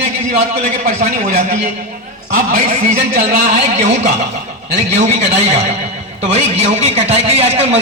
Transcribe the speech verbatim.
किसी बात को लेकर परेशानी हो जाती है। अब भाई सीजन चल रहा है गेहूं का, यानी गेहूं की कटाई का, तो भाई गेहूं की कटाई के लिए आजकल